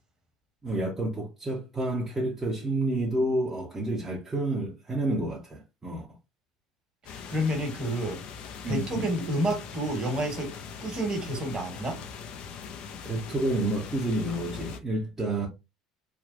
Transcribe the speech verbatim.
뭐 약간 복잡한 캐릭터 심리도 어, 굉장히 잘 표현을 해내는 것 같아. 어. 그러면은 그 음, 베토벤 음. 음악도 영화에서 꾸준히 계속 나오나? 베토벤 음악 꾸준히 나오지. 일단